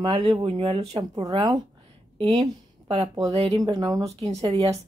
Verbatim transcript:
Tomarle buñuelos champurrado y para poder invernar unos quince días